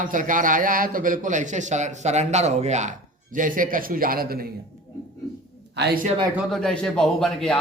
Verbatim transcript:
सरकार आया है तो बिल्कुल ऐसे सरेंडर हो गया है जैसे कछु जानत नहीं है। ऐसे बैठो तो जैसे बहू बन के